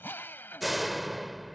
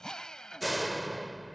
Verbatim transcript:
(no speech)